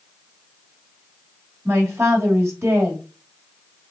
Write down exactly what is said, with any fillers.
My father is dead.